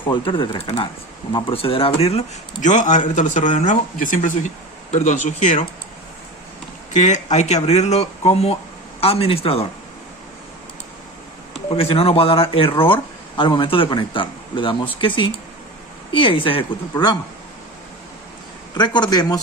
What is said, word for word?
holter de tres canales. Vamos a proceder a abrirlo. Yo ahorita lo cerro de nuevo. Yo siempre sugi perdón, sugiero que hay que abrirlo como administrador, porque si no nos va a dar error al momento de conectarlo. Le damos que sí y ahí se ejecuta el programa. Recordemos